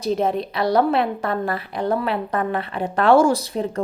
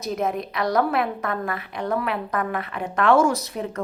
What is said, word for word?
Dari elemen tanah, elemen tanah ada Taurus, Virgo,